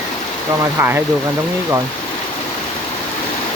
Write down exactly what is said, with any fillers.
ก็มาถ่ายให้ดูกันตรงนี้ก่อน